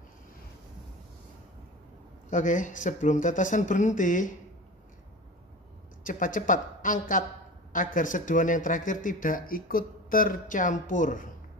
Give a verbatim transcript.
Oke, sebelum tetesan berhenti, cepat-cepat angkat agar seduhan yang terakhir tidak ikut tercampur.